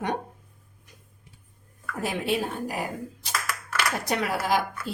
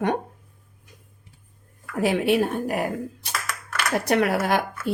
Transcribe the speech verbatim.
இருக்கும். அதேமாதிரி நான் அந்த பச்சை மிளகா